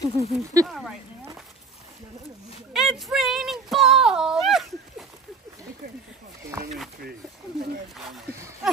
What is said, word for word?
All right now. It's raining balls.